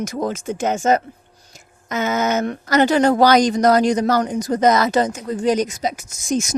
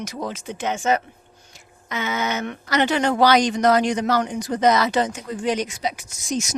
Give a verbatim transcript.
towards the desert. Um, and I don't know why, even though I knew the mountains were there, I don't think we really expected to see snow.